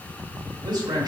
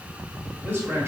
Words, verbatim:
This ranch